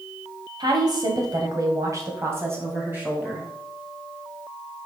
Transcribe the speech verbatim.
Hattie sympathetically watched the process over her shoulder.